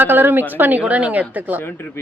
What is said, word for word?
கலரும் மிக்ஸ் பண்ணி கூட நீங்க எடுத்துக்கலாம்.